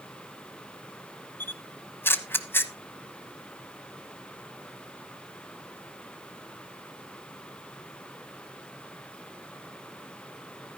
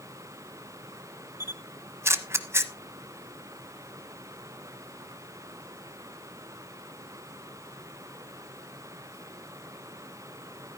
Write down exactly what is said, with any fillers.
(no speech)